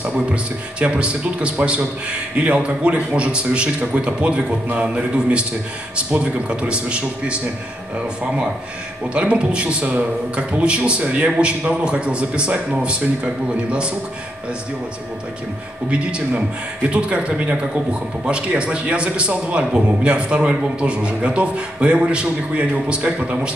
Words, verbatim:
собой прости... тебя проститутка спасет, или алкоголик может совершить какой-то подвиг, вот на, наряду вместе с подвигом, который совершил в песне э, Фома. Вот альбом получился, как получился, я его очень давно хотел записать, но все никак было не досуг сделать его таким убедительным. И тут как-то меня как обухом по башке, я, значит, я записал два альбома, у меня второй альбом тоже уже готов, но я его решил нихуя не выпускать, потому что